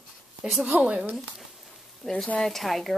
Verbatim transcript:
There's a balloon. There's my tiger.